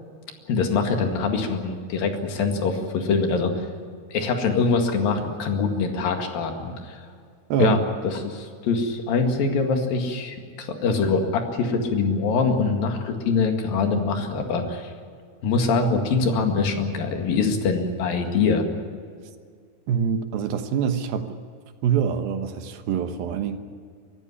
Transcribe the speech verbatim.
und das mache, dann habe ich schon 'n direkten Sense of Fulfillment. Also, ich habe schon irgendwas gemacht und kann gut in den Tag starten. Ja, Ja. das ist das Einzige, was ich gra also, aktiv jetzt für die Morgen und Nachtroutine gerade mache, aber muss sagen, Routinen zu haben ist schon geil. Wie ist es denn bei dir? Hm, also das Ding ist, ich habe früher oder was heißt früher, vor einigen